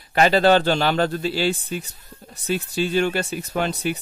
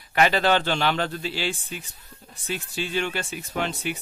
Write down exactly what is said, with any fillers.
কাইটা দেওয়ার জন্য আমরা যদি এই six six three zero K six point six